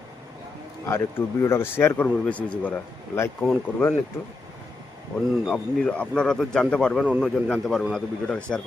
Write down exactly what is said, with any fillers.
আর একটু ভিডিওটাকে শেয়ার করবেন বেশি বেশি করে, লাইক কমেন্ট করবেন একটু। আপনি আপনারা তো জানতে পারবেন, অন্যজন জানতে পারবেন না, তো ভিডিওটাকে শেয়ার